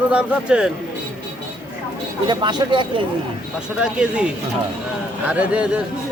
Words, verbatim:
দাম চাচ্ছেন? এটা পাঁচশো টাকা কেজি। পাঁচশো টাকা কেজি। আর এদের